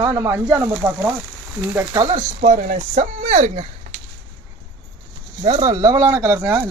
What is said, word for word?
நம்ம அஞ்சாம் நம்பர் பார்க்குறோம். இந்த கலர்ஸ் பாருங்களேன், செம்மையாக இருக்குங்க, வேற லெவலான கலர்ஸுங்க.